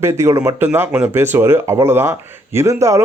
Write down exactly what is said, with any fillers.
பேத்திகளோடு மட்டும்தான் கொஞ்சம் பேசுவார், அவ்வளோதான். இருந்தாலும்